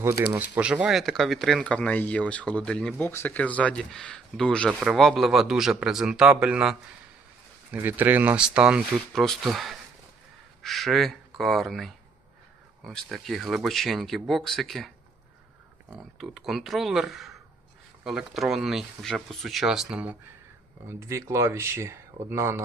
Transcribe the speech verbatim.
годину споживає така вітринка, в неї є ось холодильні боксики ззаді. Дуже приваблива, дуже презентабельна вітрина. Стан тут просто шикарний. Ось такі глибоченькі боксики. Тут контролер електронний, вже по-сучасному. Дві клавіші, одна на